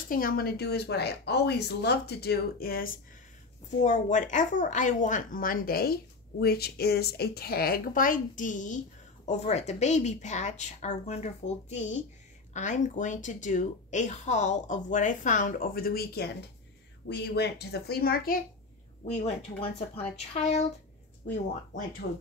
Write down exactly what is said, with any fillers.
thing I'm going to do is what I always love to do is for whatever I want Monday, which is a tag by Dee over at the Baby Patch, our wonderful Dee, I'm going to do a haul of what I found over the weekend. We went to the flea market, we went to Once Upon a Child, we went to a